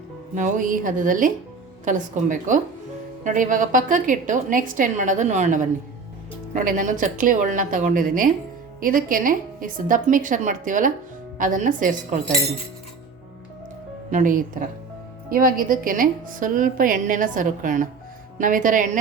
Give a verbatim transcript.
ನಾವು ಈ ಹದದಲ್ಲಿ ಕಲಿಸ್ಕೊಬೇಕು ನೋಡಿ. ಇವಾಗ ಪಕ್ಕಕ್ಕಿಟ್ಟು ನೆಕ್ಸ್ಟ್ ಏನು ಮಾಡೋದು ನೋಡೋಣ ಬನ್ನಿ. ನೋಡಿ ನಾನು ಚಕ್ಲಿ ಹೋಳನ್ನ ತೊಗೊಂಡಿದ್ದೀನಿ. ಇದಕ್ಕೇ ಇಷ್ಟು ದಪ್ಪ ಮಿಕ್ಸರ್ ಮಾಡ್ತೀವಲ್ಲ ಅದನ್ನು ಸೇರಿಸ್ಕೊಳ್ತಾ ಇದ್ದೀನಿ ನೋಡಿ ಈ ಥರ. ಇವಾಗ ಇದಕ್ಕೇ ಸ್ವಲ್ಪ ಎಣ್ಣೆನ ಸರುಕೋಣ. ನಾವು ಈ ಥರ ಎಣ್ಣೆ